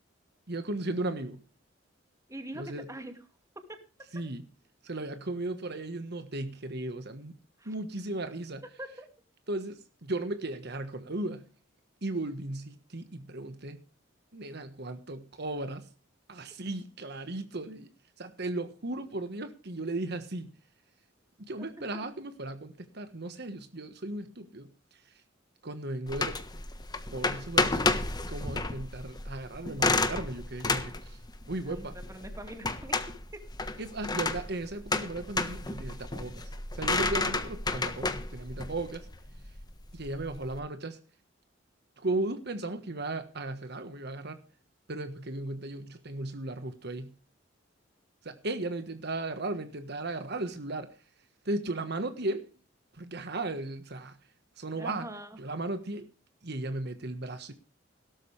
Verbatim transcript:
Iba conduciendo un amigo. Y dijo que te... Entonces, Ay, no. sí, se lo había comido por ahí y yo no te creo, o sea, muchísima risa. Entonces, yo no me quería quedar con la duda. Y volví, insistí y pregunté, nena, ¿cuánto cobras? Así, clarito. Y- o sea, te lo juro por Dios que yo le dije así. Yo me esperaba que me fuera a contestar. No sé, yo, yo soy un estúpido. Cuando vengo de... Por eso me puse como a intentar agarrarme, encontrarme. Yo quedé como que, uy, No huepa. te prendes para mí. Porque es, ah, de verdad, en esa época yo no le pandemia yo tenía tapabocas. O sea, yo no tenía tapabocas, tenía mi tapabocas. Y ella me bajó la mano, chas. Todos pensamos que iba a, a hacer algo, me iba a agarrar. Pero después que me di cuenta yo, yo tengo el celular justo ahí. O sea, ella no intentaba agarrarme, intentaba agarrar el celular. Entonces yo la manoteé, porque ajá, o sea, eso no va. Ajá. Yo la manoteé y ella me mete el brazo y